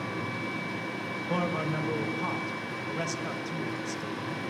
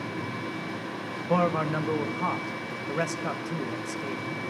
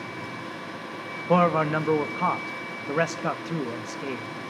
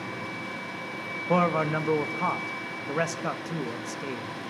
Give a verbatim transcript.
Four of our number were caught. The rest got two and escaped.